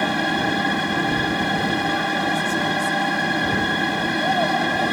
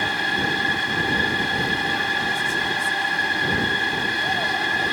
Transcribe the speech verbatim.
(no speech)